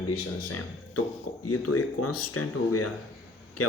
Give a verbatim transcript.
Condition same, तो ये तो एक कांस्टेंट हो गया। क्या